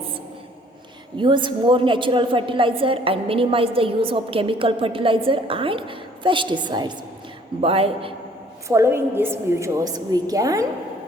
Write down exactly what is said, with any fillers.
Use more natural fertilizer and minimize the use of chemical fertilizer and pesticides. By following these measures, we can